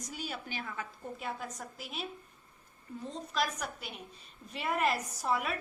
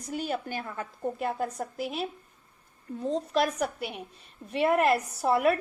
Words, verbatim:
Easily अपने हाथ को क्या कर सकते हैं, मूव कर सकते हैं। Where as solid